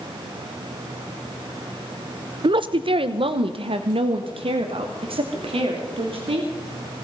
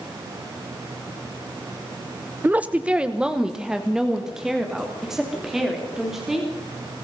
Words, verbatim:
It must be very lonely to have no one to care about, except a parrot, don't you think?